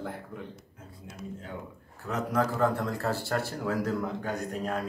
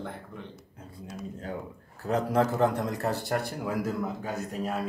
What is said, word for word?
الله يكبر. አሚን። ያው ክብራትና ክብራን ተመልካቾቻችን ወንድም ጋዜጠኛ